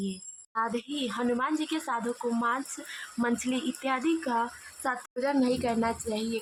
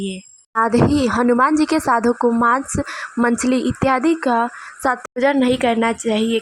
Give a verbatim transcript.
साथ ही हनुमान जी के साधु को मांस, मछली इत्यादि का साथ पूजन नहीं करना चाहिए।